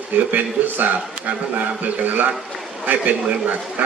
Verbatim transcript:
ถือเป็นยุทธศาสตร์การพัฒนาอำเภอกันทรลักษณ์ให้เป็นเมืองหลัก